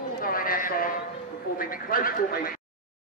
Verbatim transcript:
Nine aircraft performing close formation.